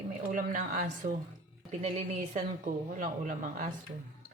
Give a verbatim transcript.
May ulam na ang aso. Pinalinisan ko, walang ulam ang aso.